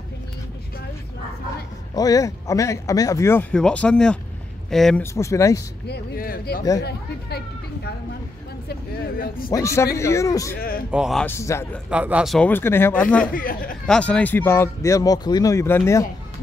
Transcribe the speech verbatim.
Oh yeah, I met I met a viewer who works in there. Um, it's supposed to be nice. Yeah, we yeah, yeah. yeah. one seventy euros. Yeah. Oh, that's that, that, that's always going to help, isn't it? Yeah. That's a nice wee bar there, Moccolino. You've been in there. Yeah.